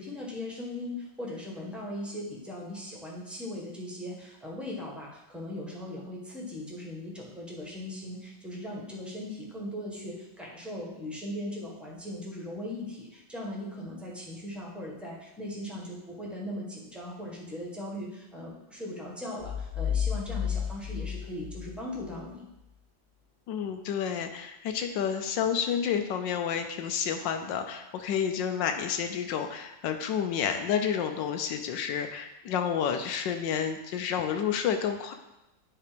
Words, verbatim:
听的这些声音，或者是闻到了一些比较你喜欢的气味的这些呃味道吧，可能有时候也会刺激，就是你整个这个身心，就是让你这个身体更多的去感受与身边这个环境就是融为一体。这样呢，你可能在情绪上或者在内心上就不会的那么紧张，或者是觉得焦虑，呃，睡不着觉了。呃，希望这样的小方式也是可以就是帮助到你。嗯，对。哎，这个香薰这方面我也挺喜欢的，我可以就是买一些这种，呃，助眠的这种东西，就是让我睡眠就是让我的入睡更快。